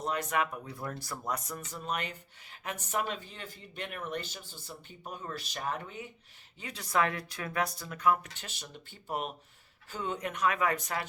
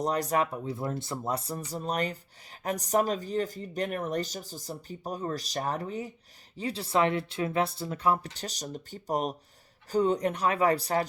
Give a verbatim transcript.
realize that, but we've learned some lessons in life. And some of you, if you'd been in relationships with some people who were shadowy, you decided to invest in the competition, the people who in High Vibe Sagittarius